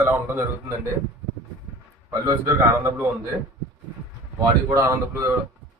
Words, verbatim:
ఇలా ఉండడం జరుగుతుందండి. పళ్ళు వచ్చేటప్పుడు ఆనంద బ్లూ ఉంది, బాడీ కూడా ఆనంద బ్లూ